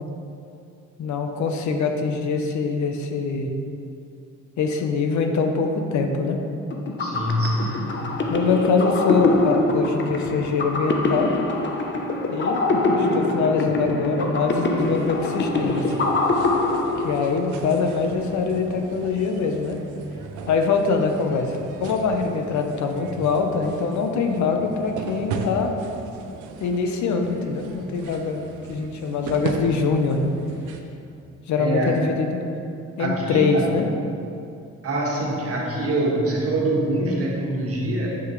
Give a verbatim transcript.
não consiga atingir esse, esse, esse nível em tão pouco tempo, né? No meu caso foi hoje em dia C G ambiental e estou finalizando agora análise de desenvolvimento de sistemas, que aí no caso é mais nessa área de tecnologia mesmo, né? Aí voltando à conversa, como a barreira de entrada está muito alta, então não tem vaga para quem está iniciando, entendeu? Não tem vaga que a gente chama as vagas de júnior, né? Geralmente é, é dividido em aqui, três, né? Ah, sim, aqui eu, você falou do mundo de tecnologia,